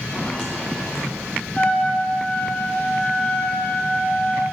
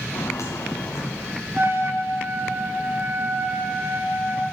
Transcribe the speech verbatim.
(no speech)